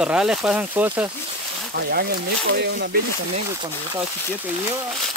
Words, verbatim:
Rales pasan cosas. Allá en el Mico había una bici también que cuando yo estaba chiquito iba